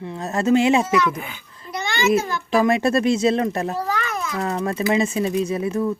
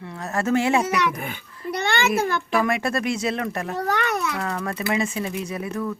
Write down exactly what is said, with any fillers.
ಅದು ಮೇಲೆ ಹಾಕಬೇಕು. ಈ ಟೊಮೆಟೊದ ಬೀಜ ಎಲ್ಲ ಉಂಟಲ್ಲ, ಮತ್ತು ಮೆಣಸಿನ ಬೀಜ ಎಲ್ಲ, ಇದು